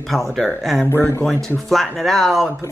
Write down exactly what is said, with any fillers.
powder, and we're going to flatten it out and put